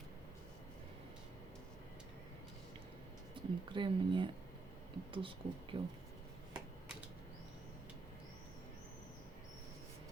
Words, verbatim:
Відкрий мені туз кубків.